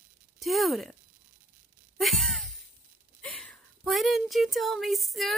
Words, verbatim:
Dude. Why didn't you tell me sooner?